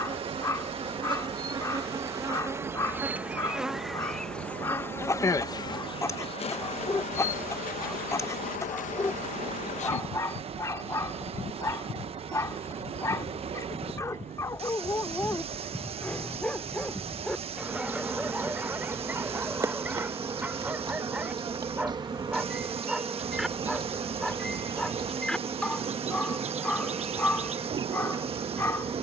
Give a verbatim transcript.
Evet.